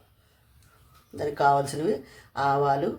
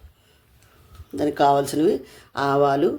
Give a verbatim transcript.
దానికి కావాల్సినవి ఆవాలు,